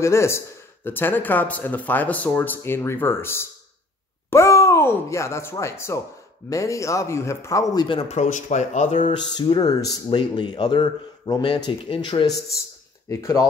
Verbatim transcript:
Look at this. The Ten of Cups and the Five of Swords in reverse. Boom! Yeah, that's right. So many of you have probably been approached by other suitors lately, other romantic interests. It could all